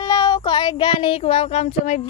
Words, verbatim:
Hello, ka-organic! Welcome to my